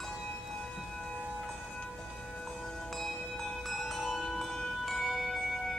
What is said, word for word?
(no speech)